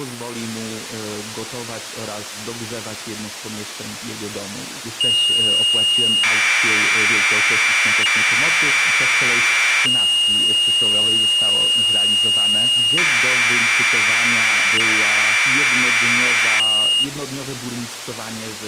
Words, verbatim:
pozwoli mu gotować oraz dogrzewać jedno z pomieszczeń jego domu. Już też opłaciłem aukcję Wielkiej Orkiestry Świątecznej Pomocy. To z kolei z trzynastki przysłowiowej zostało zrealizowane, gdzie do wylicytowania była jednodniowa, jednodniowe burmistrzowanie w